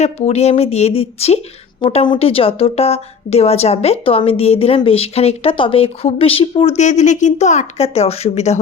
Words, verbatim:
পুরি আমি দিয়ে দিচ্ছি, মোটামুটি যতটা দেওয়া যাবে। তো আমি দিয়ে দিলাম বেশ খানিকটা, তবে খুব বেশি পুর দিয়ে দিলে কিন্তু আটকাতে অসুবিধা